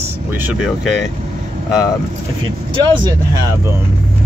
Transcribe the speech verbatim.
we should be okay. Um, if he doesn't have them,